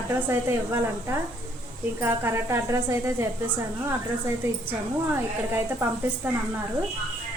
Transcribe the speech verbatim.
Address అయితే ఇవ్వాలంట. ఇంకా correct address అయితే చెప్పేశాను, అడ్రస్ అయితే ఇచ్చాము, ఇక్కడికైతే పంపిస్తాను అన్నారు.